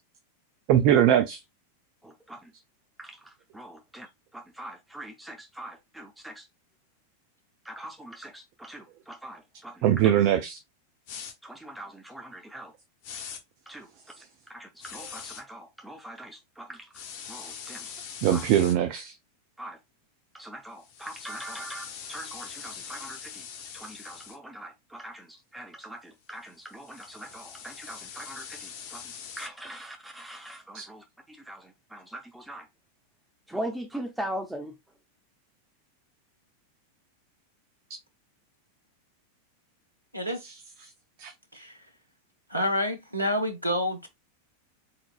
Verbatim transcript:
Computer next. Buttons. Roll. Dim. Button five. Three. Six. Five. Two. Six. At possible move six. But two. But five. Button. Computer next. Twenty-one thousand four hundred. If held. Two. Actions. Roll five. Select all. Roll five dice. Button. Roll. Dim. Computer next. Five. Select all. Pop. Select all. Turn score two thousand five hundred fifty. twenty-two thousand. Roll one die. But actions. Heading. Selected. Actions. Roll one die. Select all. Bank two thousand five hundred fifty. Button. Bonus rolls. twenty-two thousand. Rounds left equals nine. twenty-two thousand. It is. All right. Now we go